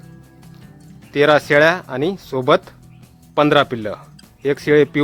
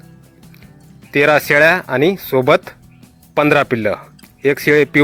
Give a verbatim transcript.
तेरा शेळ्या आणि सोबत पंधरा पिल्लं. एक शेळी